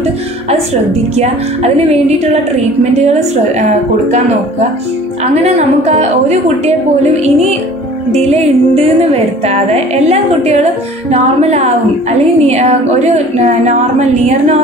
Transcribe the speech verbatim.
അത് ശ്രദ്ധിക്കുക. അതിന് വേണ്ടിയിട്ടുള്ള ട്രീറ്റ്മെൻറ്റുകൾ കൊടുക്കാൻ നോക്കുക. അങ്ങനെ നമുക്ക് ഒരു കുട്ടിയെ പോലും ഇനി ഡിലേ ഉണ്ട് എന്ന് വരുത്താതെ എല്ലാ കുട്ടികളും നോർമൽ ആവും, അല്ലെങ്കിൽ ഒരു നോർമൽ നിയർ നോർമൽ